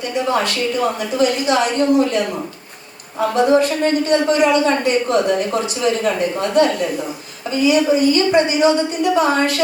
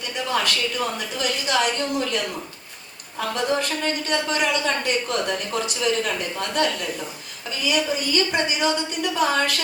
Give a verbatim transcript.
ഇതിന്റെ ഭാഷയായിട്ട് വന്നിട്ട് വലിയ കാര്യമൊന്നുമില്ലെന്നും അമ്പത് വർഷം കഴിഞ്ഞിട്ട് ചിലപ്പോൾ ഒരാൾ കണ്ടേക്കും, അതല്ലെങ്കിൽ കുറച്ച് പേര് കണ്ടേക്കും, അതല്ലല്ലോ. അപ്പൊ ഈ ഈ പ്രതിരോധത്തിന്റെ ഭാഷ